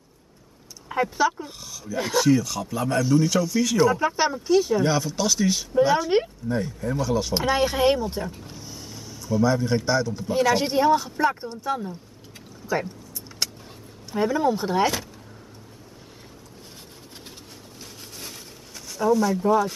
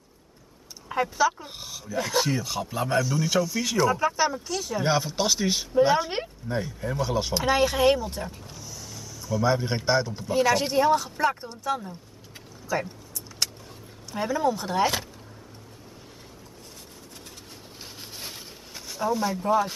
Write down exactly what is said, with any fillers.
Hij plakt... Ja, ik zie het, grap. Laat me even doen, niet zo vies, joh. Hij plakt aan mijn kiezen. Ja, fantastisch. Bij jou niet? Nee, helemaal geen last van. En aan je gehemelte. Bij mij heeft hij geen tijd om te plakken. Hier, nou zit hij helemaal geplakt op mijn tanden. Oké. Okay. We hebben hem omgedraaid. Oh my god.